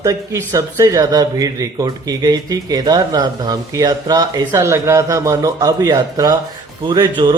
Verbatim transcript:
तक की सबसे ज्यादा भीड़ रिकॉर्ड की गई थी। केदारनाथ धाम की यात्रा, ऐसा लग रहा था मानो अब यात्रा पूरे जोरों